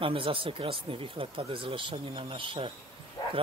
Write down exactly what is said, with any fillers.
Mamy zase krásny výhled tady z Lešení na naše